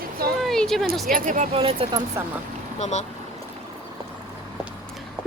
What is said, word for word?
Co? No idziemy do sklepu. Ja chyba polecę tam sama. Mama.